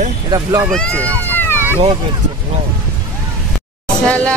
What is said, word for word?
এটা ব্লগ হচ্ছে ব্লগ হচ্ছে ব্লগ।